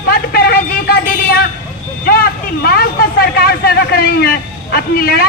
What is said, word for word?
पद पर है जी का दिलियां जो अपनी मांग को सरकार से रख रही हैं, अपनी लड़ाई